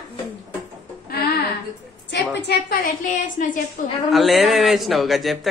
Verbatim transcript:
చెప్పు చెప్పు అది ఎట్లా చేసినావు చెప్పు. అలా ఏమేమి వేసినావు చెప్తే